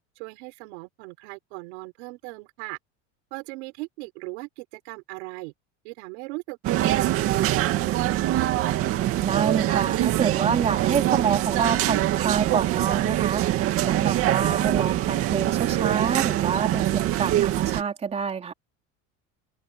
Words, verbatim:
ช่วยให้สมองผ่อนคลายก่อนนอนเพิ่มเติมค่ะพอจะมีเทคนิคหรือว่ากิจกรรมอะไรที่ทำให้รู้สึกได้เลยค่ะถ้าเกิดว่าอยากให้สมองของเราผ่อนคลายก่อนนอนนะคะเราก็ไปลองฟังเพลงช้าๆหรือว่าเป็นเสียงจากธรรมชาติก็ได้ค่ะ